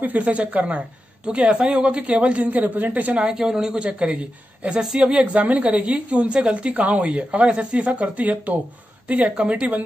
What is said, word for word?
फिर से चेक करना है, क्योंकि ऐसा नहीं होगा कि केवल जिनके रिप्रेजेंटेशन आए केवल उन्हीं को चेक करेगी। एसएससी अभी एग्जामिन करेगी कि उनसे गलती कहाँ हुई है, अगर एसएससी ऐसा करती है तो ठीक है, कमेटी बन